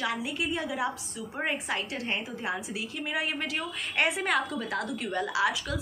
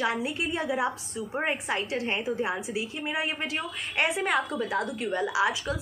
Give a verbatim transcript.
जानने के लिए अगर आप सुपर एक्साइटेड हैं तो ध्यान से देखिए मेरा ये वीडियो। ऐसे में आपको बता दूं कि वेल आजकल